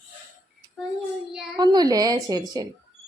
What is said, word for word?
ഒന്നുമില്ലേ? ശരി ശരി.